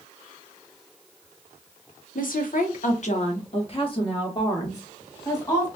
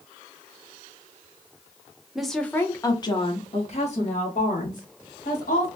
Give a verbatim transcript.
Mister Frank Upjohn of Castleknock, Barnes has